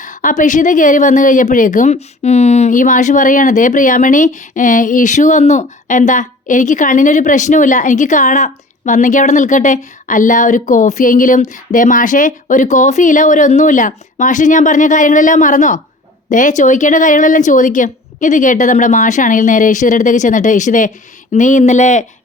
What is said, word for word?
അപ്പോൾ ഇഷിത കയറി വന്നു കഴിഞ്ഞപ്പോഴേക്കും ഈ മാഷ് പറയണത്, പ്രിയാമണി ഇഷു വന്നു, എന്താ എനിക്ക് കണ്ണിനൊരു പ്രശ്നവുമില്ല, എനിക്ക് കാണാം, വന്നെങ്കിൽ അവിടെ നിൽക്കട്ടെ, അല്ല ഒരു കോഫിയെങ്കിലും. ദേ മാഷേ ഒരു കോഫിയില്ല, ഒരൊന്നുമില്ല. മാഷ് ഞാൻ പറഞ്ഞ കാര്യങ്ങളെല്ലാം മറന്നോ? ദേ ചോദിക്കേണ്ട കാര്യങ്ങളെല്ലാം ചോദിക്കും. ഇത് കേട്ട് നമ്മുടെ മാഷാണെങ്കിൽ നേരെ ഇഷിതയുടെ അടുത്തേക്ക് ചെന്നിട്ട്, ഇഷിതേ നീ ഇന്നലെ